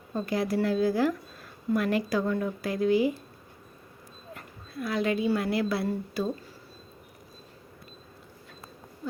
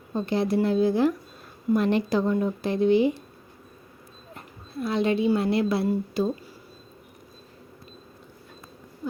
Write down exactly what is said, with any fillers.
Okay, ಅದನ್ನು ಇವಾಗ ಮನೆಗೆ ತೊಗೊಂಡು ಹೋಗ್ತಾಯಿದ್ವಿ. ಆಲ್ರೆಡಿ ಮನೆ ಬಂತು.